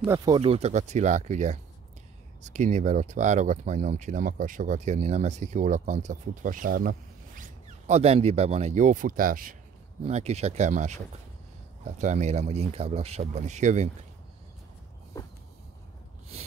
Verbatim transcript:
Befordultak a cilák, ugye. Skinnyvel ott várogat, majd Nomcsi nem akar sokat jönni, nem eszik jól a kanca fut vasárnap. A Dandyben van egy jó futás, neki se kell mások. Tehát remélem, hogy inkább lassabban is jövünk.